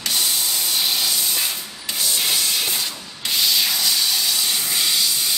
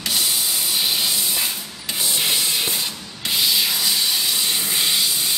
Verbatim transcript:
(no speech)